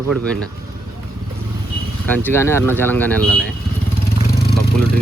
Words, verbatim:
పడిపోయింది. కంచి కానీ అరుణాచలం కానీ వెళ్ళాలి. భక్తులు